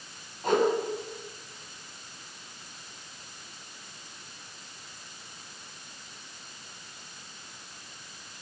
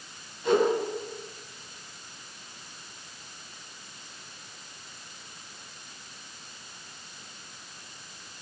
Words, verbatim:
(no speech)